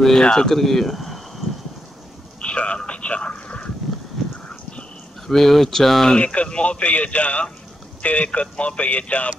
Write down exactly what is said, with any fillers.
yeah. Checker ki अच्छा वे जा तेरे कदमों पे ये जा तेरे कदमों पे ये जा